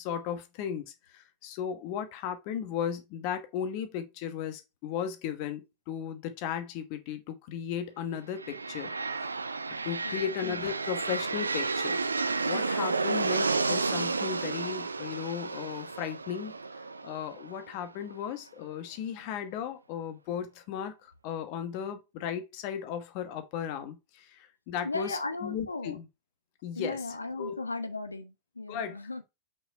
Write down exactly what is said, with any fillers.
sort of things. So what happened was that only picture was was given to the chat G P T to create another picture, to create another professional picture. What happened next was something very, you know, uh, frightening. Uh, what happened was uh, she had a, uh birthmark uh, on the right side of her upper arm that Yeah, yeah, was I also. missing. Yeah, yeah, Yes. I So, also heard about it. but Yeah.